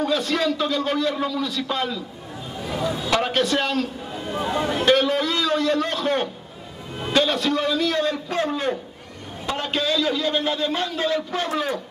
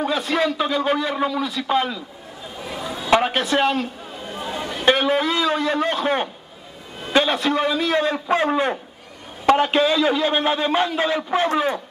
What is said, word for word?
un asiento en el gobierno municipal para que sean el oído y el ojo de la ciudadanía del pueblo, para que ellos lleven la demanda del pueblo